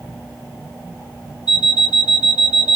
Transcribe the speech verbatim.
(no speech)